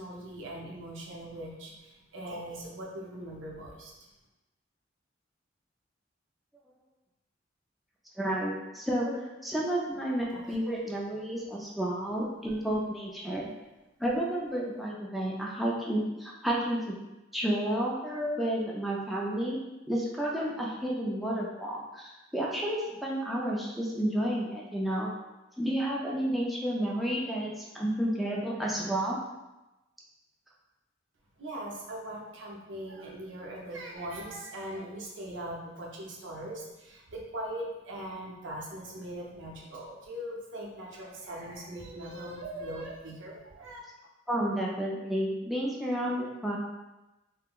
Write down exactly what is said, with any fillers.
personality and emotion, which is what we remember most. Right. So some of my me- favorite memories as well involve nature. I remember right away a hiking hiking to trail with my family, discovering a hidden waterfall. We actually spent hours just enjoying it, you know. Do you have any nature memory that it's unforgettable as well? Yes, I went camping near a lake once and we stayed out watching stars. The quiet and vastness made it magical. Do you think natural settings make memory feel bigger? Oh, definitely. Being surrounded by